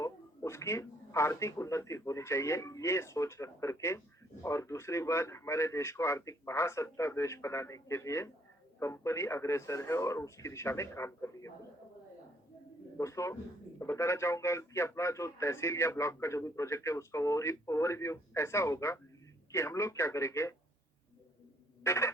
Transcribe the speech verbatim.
उसकी आर्थिक उन्नति होनी चाहिए, ये सोच रख करके। और दूसरी बात, हमारे देश को आर्थिक महासत्ता देश बनाने के लिए कंपनी अग्रसर है और उसकी दिशा में काम कर रही है। दोस्तों, मैं बताना चाहूंगा कि अपना जो तहसील या ब्लॉक का जो भी प्रोजेक्ट है उसका ओवरव्यू ऐसा होगा कि हम लोग क्या करेंगे,